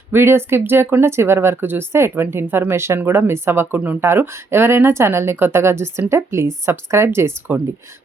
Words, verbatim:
Video skip చేయకుండా చివరి వరకు చూస్తే ఎటువంటి ఇన్ఫర్మేషన్ కూడా మిస్ అవ్వకుండా ఉంటారు. ఎవరైనా ఛానల్ని కొత్తగా చూస్తుంటే ప్లీజ్ సబ్స్క్రైబ్ చేసుకోండి.